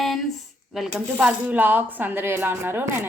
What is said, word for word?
Friends, welcome to Bhargavi vlogs. అందరూ ఎలా ఉన్నారు? నేను